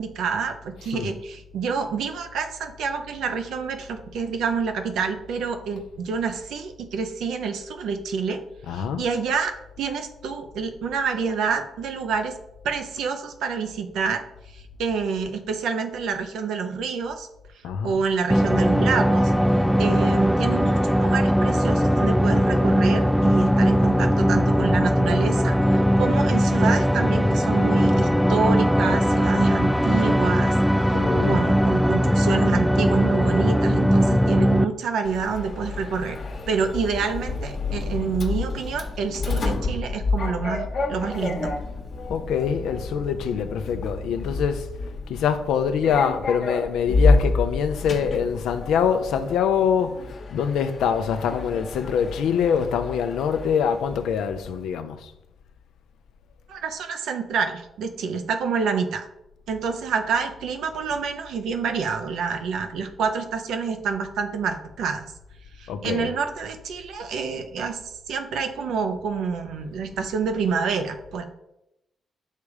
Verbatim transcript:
complicada porque yo vivo acá en Santiago, que es la región metro, que es, digamos, la capital, pero eh, yo nací y crecí en el sur de Chile. Ajá. Y allá tienes tú una variedad de lugares preciosos para visitar, eh, especialmente en la región de los ríos. Ajá. O en la región de los lagos. Eh, tienes muchos lugares preciosos donde puedes recorrer y estar en contacto tanto con la naturaleza como en ciudades también que son muy históricas, ciudades antiguas, con, con construcciones antiguas muy bonitas. Entonces tienes mucha variedad donde puedes recorrer, pero idealmente, en, en mi opinión, el sur de Chile es como lo más, lo más lindo. Ok, el sur de Chile, perfecto. Y entonces quizás podría, pero me, me dirías que comience en Santiago. ¿Santiago dónde está? O sea, ¿está como en el centro de Chile o está muy al norte? ¿A cuánto queda del sur, digamos? La zona central de Chile, está como en la mitad. Entonces acá el clima por lo menos es bien variado. La, la, las cuatro estaciones están bastante marcadas. Okay. En el norte de Chile eh, siempre hay como, como la estación de primavera, pues.